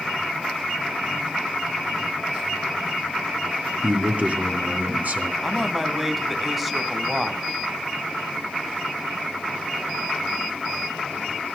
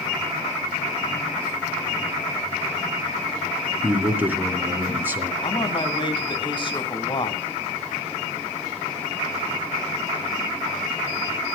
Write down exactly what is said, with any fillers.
He looked at her and I went inside. I'm on my way to the A Circle Y.